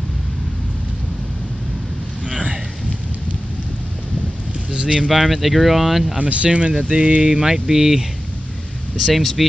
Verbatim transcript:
This is the environment they grew on. I'm assuming that they might be the same species